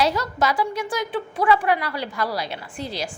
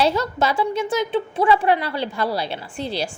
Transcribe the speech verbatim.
যাই হোক, বাদাম কিন্তু একটু পোড়া পোড়া না হলে ভালো লাগে না, সিরিয়াস।